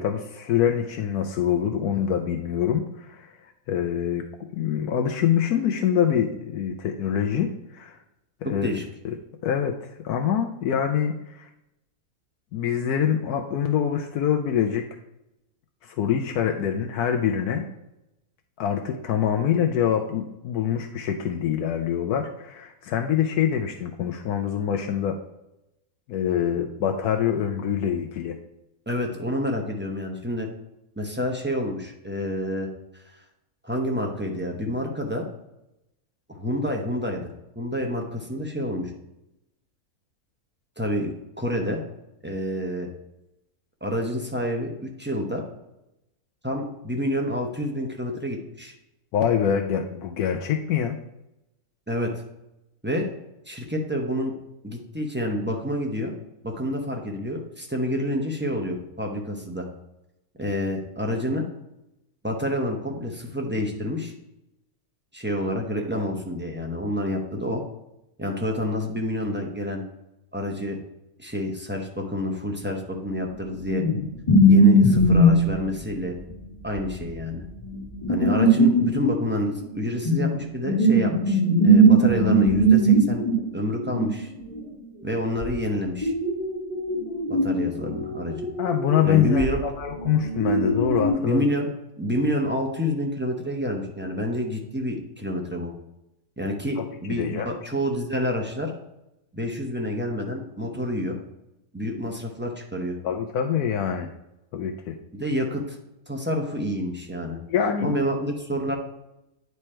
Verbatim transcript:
Tabii süren için nasıl olur onu da bilmiyorum. Ee, alışılmışın dışında bir e, teknoloji. Çok ee, değişik. Evet ama yani bizlerin aklında oluşturulabilecek soru işaretlerinin her birine artık tamamıyla cevap bulmuş bir şekilde ilerliyorlar. Sen bir de şey demiştin konuşmamızın başında, e, batarya ömrüyle ilgili. Evet, onu merak ediyorum yani. Şimdi mesela şey olmuş. eee, hangi markaydı ya? Bir markada Hyundai, Hyundai'di. Hyundai markasında şey olmuş. Tabii Kore'de eee, aracın sahibi üç yılda tam bir milyon altı yüz bin kilometre gitmiş. Vay be, ger- bu gerçek mi ya? Evet. Ve şirket de bunun gittiği için yani bakıma gidiyor. Bakımda fark ediliyor. Sisteme girilince şey oluyor fabrikası da. Ee, aracını bataryalarını komple sıfır değiştirmiş. Şey olarak reklam olsun diye yani. Onların yaptığı da o. Yani Toyota'nın nasıl bir milyonda gelen aracı şey servis bakımını, full servis bakımını yaptırırız diye yeni sıfır araç vermesiyle aynı şey yani. Hani aracın bütün bakımlarını ücretsiz yapmış, bir de şey yapmış. E, bataryalarına yüzde seksen ömrü kalmış ve onları yenilemiş bataryalarını aracın. Ha, buna Yani bir benzer bir milyon haber okumuştum ben de, doğru bir hatırladım. milyon bir milyon altı yüz bin kilometreye gelmiş yani. Bence ciddi bir kilometre bu. Yani ki Tabii ki de bir ba- gelmiş. çoğu dizel araçlar beş yüz bine gelmeden motoru yiyor. Büyük masraflar çıkarıyor. Tabii tabii yani. Tabii ki. Bir de yakıt tasarrufu iyiymiş yani. Ama Yani benim aklımdaki sorular